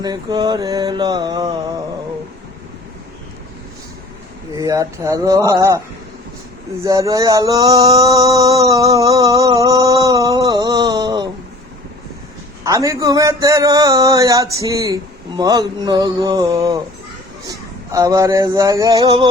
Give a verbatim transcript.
করে এই আঠারো হাজার আলো আমি ঘুমেতে আছি মগ্ন গো আবার জায়গায়